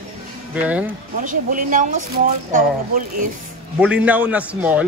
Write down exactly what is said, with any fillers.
Then? Ano siya, bulinaw nga small. Tawag na bull is? Bulinaw na small.